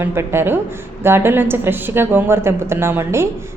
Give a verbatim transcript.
అని పెట్టారు. గార్డెన్ నుంచి ఫ్రెష్గా గోంగూర తెంపుతున్నామండి.